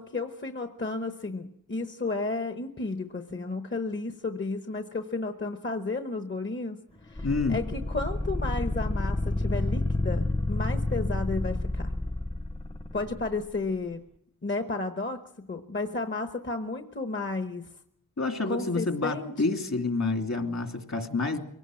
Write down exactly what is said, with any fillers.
que eu fui notando, assim, isso é empírico, assim, eu nunca li sobre isso, mas que eu fui notando fazendo meus bolinhos, é Hum. que quanto mais a massa tiver líquida, mais pesada ele vai ficar. Pode parecer, né, paradóxico, mas se a massa está muito mais Eu achava que se você consistente, batesse ele mais e a massa ficasse mais